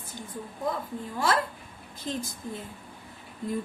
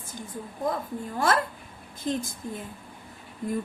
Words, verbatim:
चीजों को अपनी ओर खींचती है।